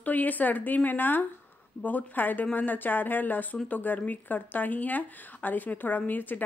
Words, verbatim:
तो ये सर्दी में ना बहुत फ़ायदेमंद अचार है। लहसुन तो गर्मी करता ही है और इसमें थोड़ा मिर्च